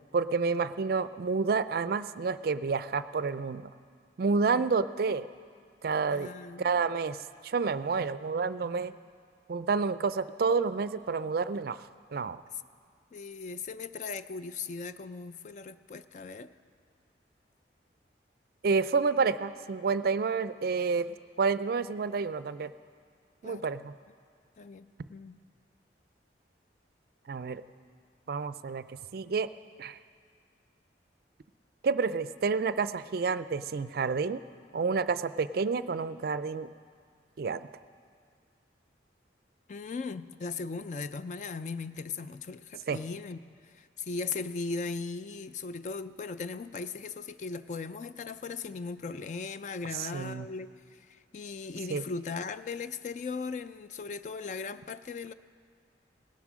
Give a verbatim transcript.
porque me imagino mudar, además no es que viajas por el mundo, mudándote cada, di- Ah, cada mes. Yo me muero mudándome, juntando mis cosas todos los meses para mudarme. No, no. sí, ese me trae curiosidad cómo fue la respuesta, a ver. Eh, fue muy pareja, cincuenta y nueve, eh, cuarenta y nueve, cincuenta y uno también. Muy Claro, pareja. está bien. Mm. A ver, vamos a la que sigue. ¿Qué preferís? ¿Tener una casa gigante sin jardín o una casa pequeña con un jardín gigante? Mm, la segunda, de todas maneras, a mí me interesa mucho el jardín, Sí, el- sí, hacer vida ahí, sobre todo, bueno, tenemos países, eso sí, que la podemos estar afuera sin ningún problema, sí, agradable, y, y sí. disfrutar del exterior, en, sobre todo en la gran parte de